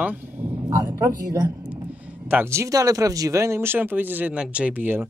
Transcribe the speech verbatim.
Ale prawdziwe. Tak, dziwne, ale prawdziwe. No i muszę wam powiedzieć, że jednak J B L